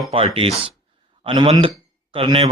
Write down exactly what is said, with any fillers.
parties अनुबंध करने